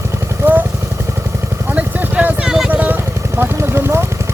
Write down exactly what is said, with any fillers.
তো অনেক চেষ্টা আছে নৌকাটা ভাসানোর জন্য।